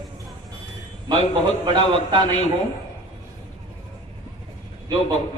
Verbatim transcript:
मैं बहुत बड़ा वक्ता नहीं हूं, जो बहुत